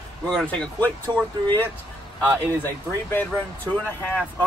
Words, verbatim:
We're going to take a quick tour through it. Uh, it is a three bedroom, two and a half